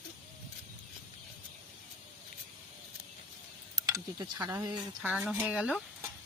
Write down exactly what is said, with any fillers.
যেটা ছাড়া হয়ে ছাড়ানো হয়ে গেল,